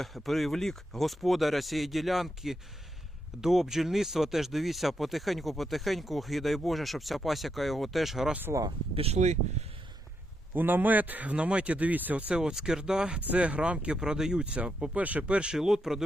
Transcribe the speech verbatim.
привлік господаря цієї ділянки до бджільництва. Теж дивіться, потихеньку-потихеньку, і дай Боже, щоб ця пасіка його теж росла. Пішли у намет. В наметі, дивіться, оце от скирда, це рамки продаються. По-перше, перший лот продаються.